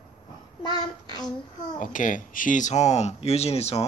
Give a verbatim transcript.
Mom, I'm home. Okay, she's home. Eugene is home.